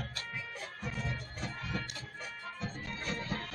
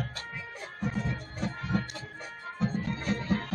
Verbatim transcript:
(no speech)